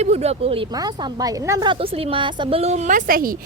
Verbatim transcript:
dua puluh lima sampai enam ratus lima sebelum Masehi.